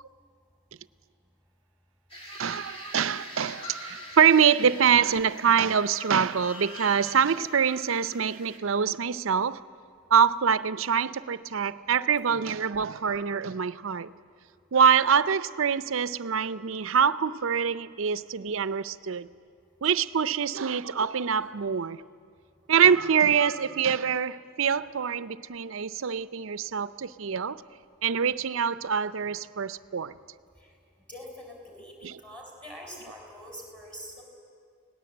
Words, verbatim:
For me, it depends on the kind of struggle because some experiences make me close myself off like I'm trying to protect every vulnerable corner of my heart, while other experiences remind me how comforting it is to be understood, which pushes me to open up more. And I'm curious if you ever feel torn between isolating yourself to heal and reaching out to others for support. Definitely, because there are struggles where